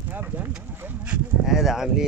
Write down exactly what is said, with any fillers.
هذا عاملين